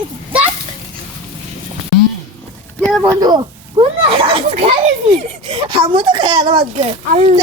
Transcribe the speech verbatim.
বন্ধু কোন খাইছি আমি তো খাই আলাদা